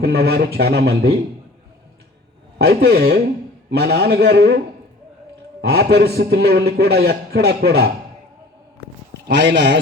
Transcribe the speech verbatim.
ఉన్నవారు చాలామంది. అయితే మా నాన్నగారు ఆ పరిస్థితుల్లో ఉండి కూడా ఎక్కడ కూడా ఆయన